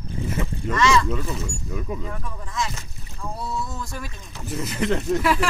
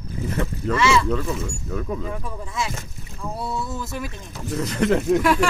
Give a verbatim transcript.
喜ぶ喜ぶ喜ぶこれ早く。おお、それ見てみよう。